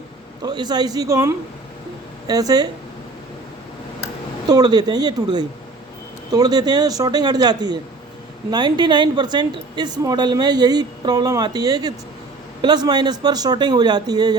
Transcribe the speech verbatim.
तो इस आईसी को हम ऐसे तोड़ देते हैं, ये टूट गई, तोड़ देते हैं, शॉर्टिंग हट जाती है। निन्यानवे परसेंट इस मॉडल में यही प्रॉब्लम आती है कि प्लस माइनस पर शॉर्टिंग हो जाती है।